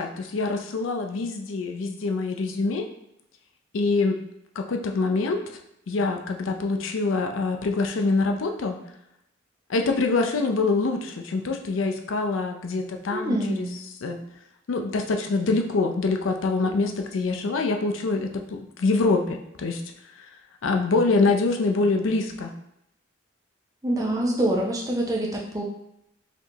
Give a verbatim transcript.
То есть я рассылала везде, везде мои резюме, и в какой-то момент я, когда получила э, приглашение на работу, это приглашение было лучше, чем то, что я искала где-то там, mm. через, э, ну, достаточно далеко, далеко от того места, где я жила. Я получила это в Европе, то есть э, более надежно и более близко. Да, здорово, что в итоге так